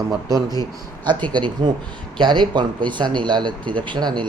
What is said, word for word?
મળતો નથી। આથી કરી હું ક્યારેય પણ પૈસાની લાલચથી, દક્ષિણાની